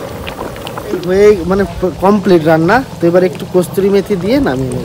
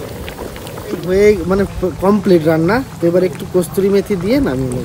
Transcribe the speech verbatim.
হয়ে মানে কমপ্লিট রান্না। তো এবার একটু কস্তুরি মেথি দিয়ে নামিয়ে নেব।